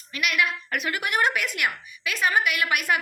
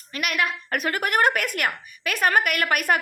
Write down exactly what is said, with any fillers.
இந்தா இந்தா அப்படி சொல்லிட்டு கொஞ்சம் கூட பேசலையாம். பேசாம கையில பைசா